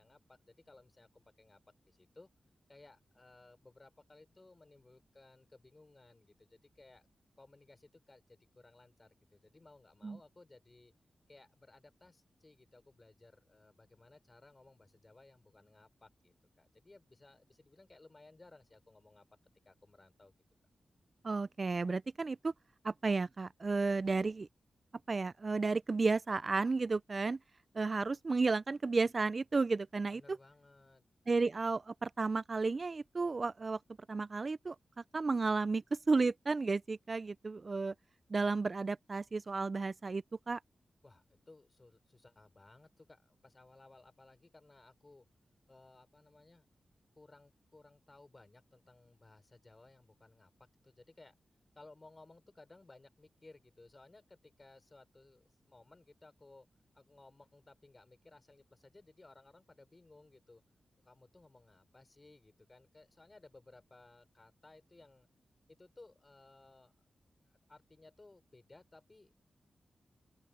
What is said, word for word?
ngapat. Jadi kalau misalnya aku pakai ngapak di situ kayak uh, beberapa kali itu menimbulkan kebingungan gitu. Jadi kayak komunikasi itu jadi kurang lancar gitu. Jadi mau nggak mau aku jadi kayak beradaptasi gitu. Aku belajar uh, bagaimana cara ngomong bahasa Jawa yang bukan ngapak gitu Kak. Jadi ya bisa bisa dibilang kayak lumayan jarang sih aku ngomong ngapak ketika aku merantau gitu Kak. Oke, berarti kan itu, apa ya Kak, eee, dari, apa ya, eee, dari kebiasaan gitu kan, eee, harus menghilangkan kebiasaan itu gitu kan. Nah itu Bener banget. dari aw eee, pertama kalinya itu wa eee, waktu pertama kali itu Kakak mengalami kesulitan nggak sih Kak gitu, eee, dalam beradaptasi soal bahasa itu Kak? Wah itu su susah banget tuh Kak pas awal-awal apalagi karena aku, eee, apa namanya, kurang kurang tahu banyak tentang bahasa Jawa yang bukan ngapak gitu. Jadi kayak kalau mau ngomong tuh kadang banyak mikir gitu. Soalnya ketika suatu momen gitu aku aku ngomong tapi nggak mikir asal nyeplos aja jadi orang-orang pada bingung gitu. "Kamu tuh ngomong apa sih?" Gitu kan. Kayak soalnya ada beberapa kata itu yang itu tuh, eee, artinya tuh beda tapi